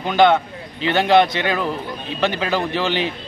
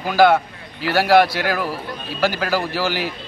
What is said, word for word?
కాకుండా ఈ విధంగా చర్యలు ఇబ్బంది పెట్టడం ఉద్యోగుల్ని